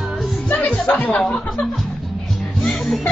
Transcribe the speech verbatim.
那为什么？